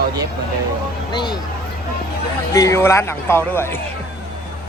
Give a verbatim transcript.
เราเย็บเหมือนเดิมนี่รีวิวร้านหนังเปาด้วย